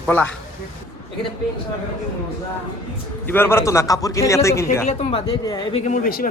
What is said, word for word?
বলা এখানে পেন সারা মোজা এবার বার তো না কাপড় কিনলে এতই কিনবে এগুলা তুমি বাদে এদিকে মোর বেশি